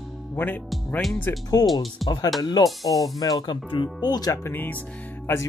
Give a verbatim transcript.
when it rains, it pours. I've had a lot of mail come through, all Japanese. As you